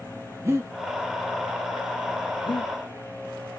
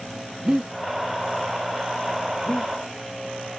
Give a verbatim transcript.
(no speech)